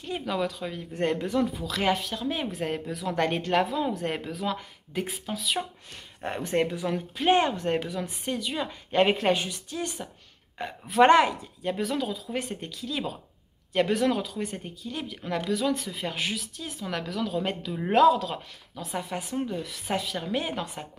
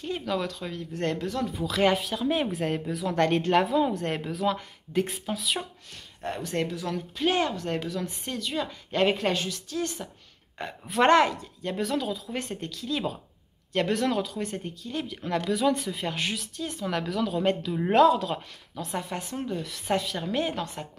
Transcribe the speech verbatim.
équilibre dans votre vie. Vous avez besoin de vous réaffirmer, vous avez besoin d'aller de l'avant, vous avez besoin d'expansion, euh, vous avez besoin de plaire, vous avez besoin de séduire. Et avec la justice, euh, voilà, il y a besoin de retrouver cet équilibre. Il y a besoin de retrouver cet équilibre. On a besoin de se faire justice, on a besoin de remettre de l'ordre dans sa façon de s'affirmer, dans sa